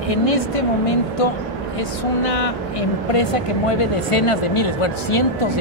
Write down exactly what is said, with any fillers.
En este momento es una empresa que mueve decenas de miles, bueno, cientos de